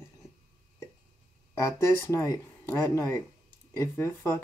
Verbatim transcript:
at this night, at night, if it fucking